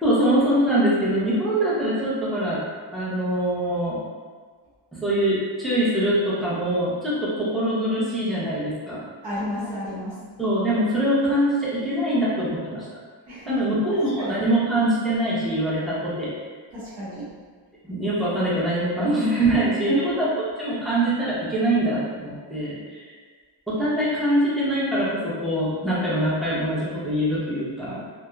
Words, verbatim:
そう、そもそもなんですけど、日本だったらちょっとほら、あの、そういう注意するとかも、ちょっと心苦しいじゃないですか。ありますあります。そう、でもそれを感じちゃいけないんだって思ってました。多分向こうも何確かに。も感じてないし、言われたとて。確かに。よくわかんないけど何も感じてないし、ってことはこっちも感じたらいけないんだと思って、お互い感じてないからこそ、こう、何回も何回も同じこと言えるというか